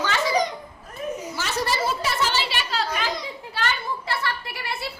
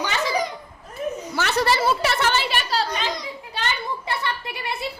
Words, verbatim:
মাসুদের মাসুদের মুখটা সবাই দেখো, কার মুখটা সবথেকে বেশি